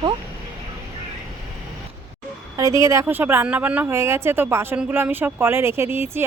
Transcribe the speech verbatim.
দেখো। আর এদিকে দেখো সব রান্না বান্না হয়ে গেছে, তো বাসনগুলো আমি সব কলে রেখে দিয়েছি।